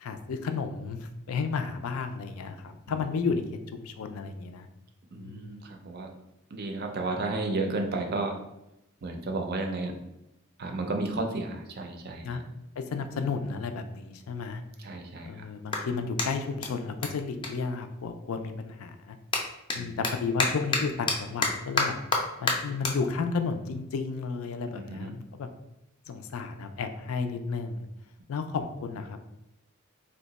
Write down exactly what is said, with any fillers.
หาซื้อขนมไปให้หมาบ้าง อะไรอย่างเงี้ยครับ ถ้ามันไม่อยู่ในเขตชุมชน อะไรอย่างงี้นะ อืม ครับ ผมว่าดีครับ แต่ว่าถ้าให้เยอะเกินไปก็ เหมือนจะบอกว่ายังไงอะ อ่า มันก็มีข้อเสีย ใช่ ๆ นะ ไปสนับสนุน อะไรแบบนี้ ใช่ไหม ใช่ ๆ ครเออ ับ บางทีมันอยู่ใกล้ชุมชน เราก็จะหลีกเลี่ยงครับ กลัว กลัวมีปัญหา อืม แต่พอดีว่าช่วงนี้อยู่ต่างจังหวัด ก็เลยแบบบางทีมันอยู่ข้างถนนจริง ๆ เลย อะไรแบอืบเนี้ย ม ก็แบบสงสารครับ แอบให้นิดหนึ่ง แล้วของคุณน่ะครับ?